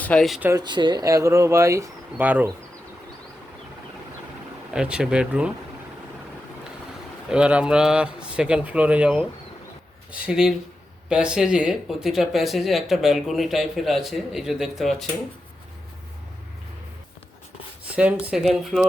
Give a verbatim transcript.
সাইজটা হচ্ছে এগারো বাই বারো হচ্ছে বেডরুম। এবার আমরা সেকেন্ড ফ্লোরে যাব। সিঁড়ির প্যাসেজে প্রতিটা প্যাসেজে একটা ব্যালকনি টাইপের আছে, এই যে দেখতে পাচ্ছেন। Same second floor